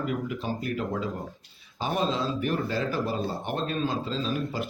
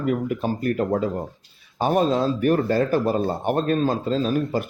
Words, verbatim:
be able to complete or whatever. ಆವಾಗ ದೇವರು ಡೈರೆಕ್ಟಾಗಿ ಬರಲ್ಲ. ಅವಾಗ ಏನು ಮಾಡ್ತಾರೆ, ನನಗೆ ಪರಿಚಯ